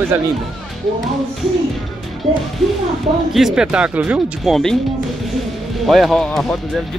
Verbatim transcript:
Coisa linda. Que espetáculo, viu? De Kombi, hein? Olha a roda dela de